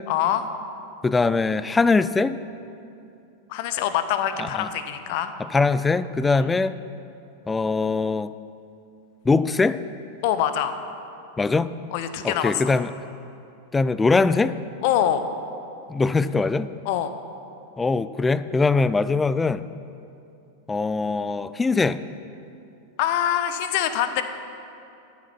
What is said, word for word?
어, 그 다음에 하늘색? 하늘색, 어, 맞다고 할게, 아, 아, 아, 파란색이니까. 파란색? 그 다음에, 어, 녹색? 어, 맞아. 맞아? 어, 이제 두 개 오케이. 그 다음에, 남았어. 그 다음에 노란색? 어, 노란색도 맞아? 어, 어, 그래? 그 다음에 마지막은, 어, 흰색. 아, 흰색을 다 한대.